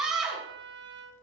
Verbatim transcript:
(no speech)